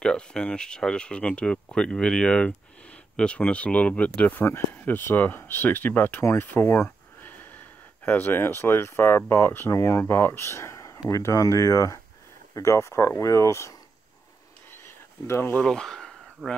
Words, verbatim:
got finished. I just was going to do a quick video. This one is a little bit different. It's a sixty by twenty-four. Has an insulated firebox and a warmer box. We done the uh, the golf cart wheels. Done a little